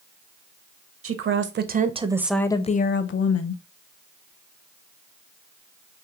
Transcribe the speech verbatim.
She crossed the tent to the side of the Arab woman.